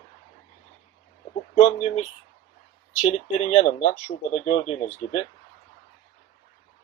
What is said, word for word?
Bu gömdüğümüz çeliklerin yanından şurada da gördüğünüz gibi